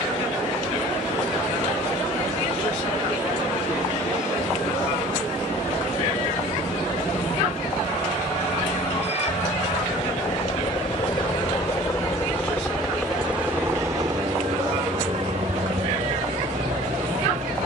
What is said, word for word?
(no speech)